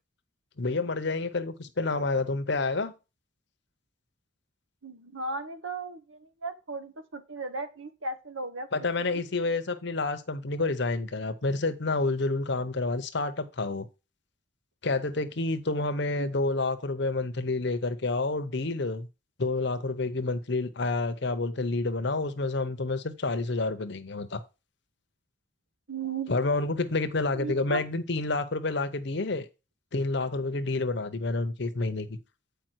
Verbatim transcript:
भैया मर जाएंगे कल को, किस पे नाम आएगा? तुम पे आएगा। हाँ नहीं तो ये नहीं यार, थोड़ी तो छुट्टी दे दे एटलीस्ट, कैसे लोग हैं पता है, पूछने मैंने की। इसी वजह से अपनी लास्ट कंपनी को रिजाइन करा। अब मेरे से इतना उल जुलूल काम करवा, स्टार्टअप था वो। कहते थे कि तुम हमें दो लाख रुपए मंथली लेकर के आओ डील, दो लाख रुपए की मंथली आया क्या बोलते लीड बनाओ, उसमें से हम तुम्हें सिर्फ चालीस हजार रुपए देंगे, बता। हम्म, और मैं उनको कितने कितने ला के देगा, मैं मतलब एक दिन तीन लाख रुपए ला के दिए। तीन लाख रुपए की डील बना दी मैंने उनकी एक महीने की।